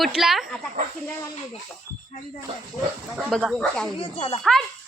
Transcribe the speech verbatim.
कुठला बघा